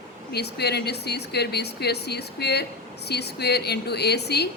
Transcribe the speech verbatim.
b square into c square b square c square c square into ac